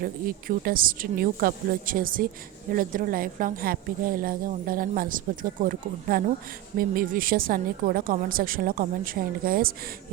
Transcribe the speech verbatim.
ఈ cutest new couple వచ్చేసి వీళ్ళిద్దరూ లైఫ్ లాంగ్ హ్యాపీగా ఇలాగే ఉండాలని మనస్ఫూర్తిగా కోరుకుంటున్నాను. మీ మీ విషెస్ అన్నీ కూడా కామెంట్ సెక్షన్లో కామెంట్ చేయండి గైస్.